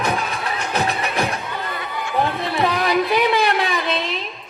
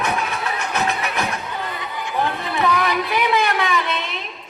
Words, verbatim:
कौन से मैम आ गए?